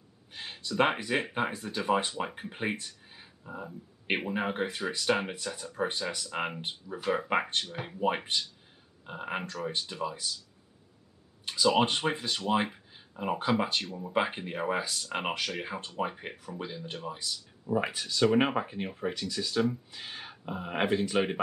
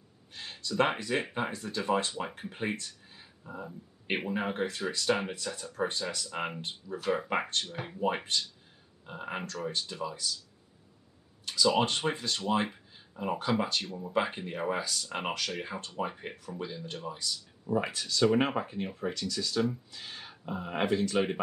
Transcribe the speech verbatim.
So that is it. That is the device wipe complete. Um, it will now go through its standard setup process and revert back to a wiped uh, Android device. So I'll just wait for this to wipe, and I'll come back to you when we're back in the O S, and I'll show you how to wipe it from within the device. Right, so we're now back in the operating system. Uh, everything's loaded back